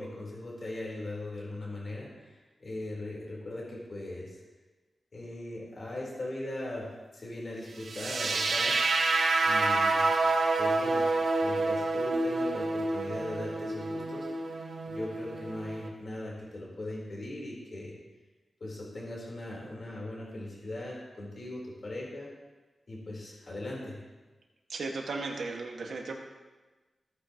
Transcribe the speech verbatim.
mi consejo te haya ayudado de alguna manera. Eh, re- recuerda que pues eh, a esta vida se viene a disfrutar, a gozar, y pues bueno, mientras tú tengas la oportunidad de darte esos gustos, yo creo que no hay nada que te lo pueda impedir y que pues obtengas una, una buena felicidad contigo, tu pareja, y pues adelante. Sí, totalmente, definitivamente